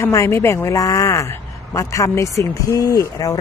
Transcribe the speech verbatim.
ทำไมไม่แบ่งเวลามาทำในสิ่งที่เรา